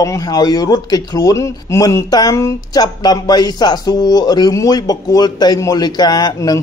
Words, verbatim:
ông hỏi rút kịch khốn mình tam chập đầm bay xạ xu rứ mũi bọc cua tên Monica nâng